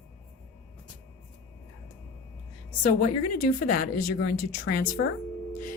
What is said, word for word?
So what you're going to do for that is you're going to transfer.